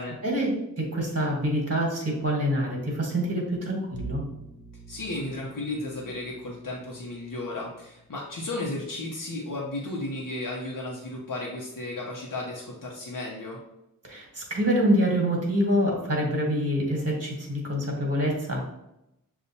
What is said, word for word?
E vedi che questa abilità si può allenare, ti fa sentire più tranquillo? Sì, mi tranquillizza sapere che col tempo si migliora, ma ci sono esercizi o abitudini che aiutano a sviluppare queste capacità di ascoltarsi meglio? Scrivere un diario emotivo, fare brevi esercizi di consapevolezza